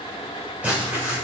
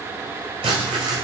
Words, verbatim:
(no speech)